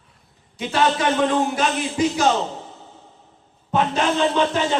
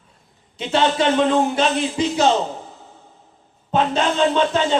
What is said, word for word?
Kita akan menunggangi dikau. Pandangan matanya